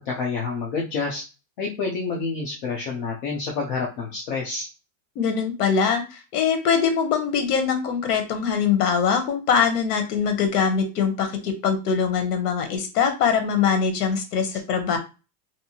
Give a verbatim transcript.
kakayahang mag-adjust ay pwedeng maging inspirasyon natin sa pagharap ng stress. Ganun pala. Eh, pwede mo bang bigyan ng konkretong halimbawa kung paano natin magagamit yung pakikipagtulungan ng mga isda para ma-manage ang stress sa trabaho?